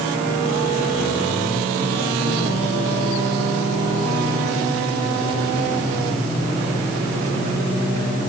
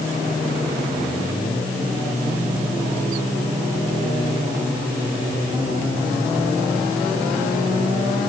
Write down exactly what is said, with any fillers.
(no speech)